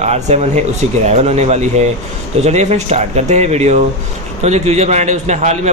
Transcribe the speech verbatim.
Are seven है उसी की राइवल होने वाली है। तो चलिए फिर स्टार्ट करते हैं वीडियो। तो जो क्रूजर ब्रांड है उसने हाल ही में